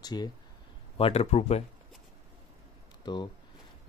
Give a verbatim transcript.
ये वाटरप्रूफ है। तो